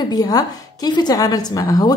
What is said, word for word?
بها كيف تعاملت معها